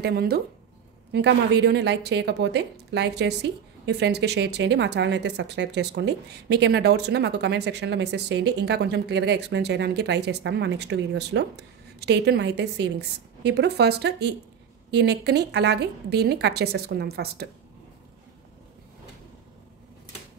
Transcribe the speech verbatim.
అంటే ముందు ఇంకా మా వీడియోని లైక్ చేయకపోతే లైక్ చేసి మీ ఫ్రెండ్స్కి షేర్ చేయండి. మా ఛానల్ అయితే సబ్స్క్రైబ్ చేసుకోండి. మీకు ఏమైనా డౌట్స్ ఉన్నా మాకు కమెంట్ సెక్షన్లో మెసేజ్ చేయండి. ఇంకా కొంచెం క్లియర్గా ఎక్స్ప్లెయిన్ చేయడానికి ట్రై చేస్తాము మా నెక్స్ట్ వీడియోస్లో. Stay tune my హితైష్ savings. ఇప్పుడు ఫస్ట్ ఈ ఈ నెక్ని అలాగే దీన్ని కట్ చేసేసుకుందాం. ఫస్ట్